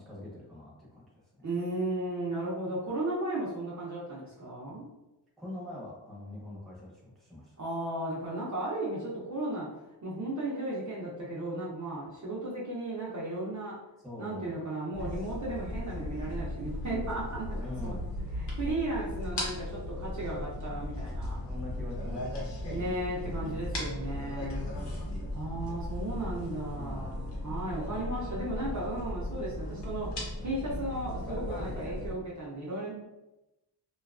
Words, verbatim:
近づけてるかなっていう感じですね。うーん、なるほど。コロナ前もそんな感じだったんですか？コロナ前はあの日本の会社で仕事してました。ああ、だからなんかある意味ちょっとコロナ、もう本当にひどい事件だったけど、なんかまあ仕事的になんかいろんな、なんていうのかな、もうリモートでも変な目で見られないしみたいな、なんかそう、フリーランスのなんかちょっと価値が上がったらみたいな。そんな気はしない。ねえって感じですよね。ああ、そうなんだ。はい、わかりました。でもなんか、うん、そうです。私その T シャツのすごくなんか影響を受けたんで、いろいろ